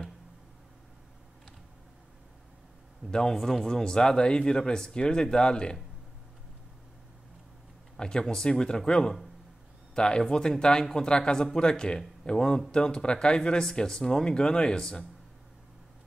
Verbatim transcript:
Dá um vrum vrumzada aí, vira para a esquerda e dá-lhe. Aqui eu consigo ir tranquilo? Tá, eu vou tentar encontrar a casa por aqui. Eu ando tanto para cá e viro à esquerda. Se não me engano é isso.